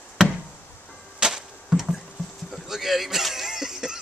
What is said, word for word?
Look at him.